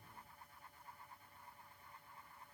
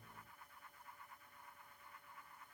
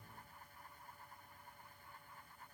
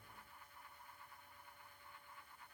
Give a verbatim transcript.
(no speech)